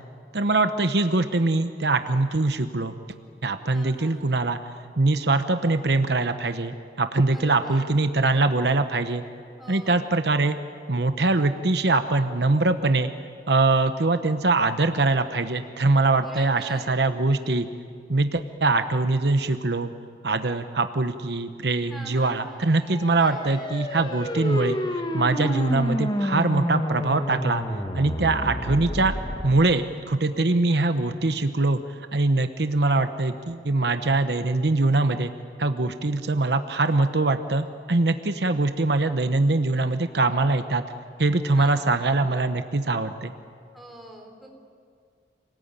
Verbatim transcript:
तर मला वाटतं हीच गोष्ट मी त्या आठवणीतून शिकलो, की आपण देखील कुणाला निस्वार्थपणे प्रेम करायला पाहिजे. आपण देखील आपुलकीने इतरांना बोलायला पाहिजे आणि त्याच प्रकारे मोठ्या व्यक्तीशी आपण नम्रपणे अ, किंवा त्यांचा आदर करायला पाहिजे. तर मला वाटतंय अशा साऱ्या गोष्टी मी त्या आठवणीतून शिकलो. आदर, आपुलकी, प्रेम, जिव्हाळा. तर नक्कीच मला वाटतं, की ह्या गोष्टींमुळे माझ्या जीवनामध्ये फार मोठा प्रभाव टाकला आणि त्या आठवणीच्या मुळे कुठेतरी मी ह्या गोष्टी शिकलो आणि नक्कीच मला वाटतं, की माझ्या दैनंदिन जीवनामध्ये ह्या गोष्टींचं मला फार महत्त्व वाटतं आणि नक्कीच ह्या गोष्टी माझ्या दैनंदिन जीवनामध्ये कामाला येतात. हे बी तुम्हाला सांगायला मला नक्कीच आवडते. हो, खूप